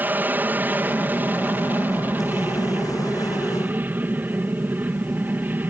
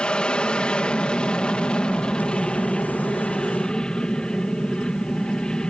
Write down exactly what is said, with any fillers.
(no speech)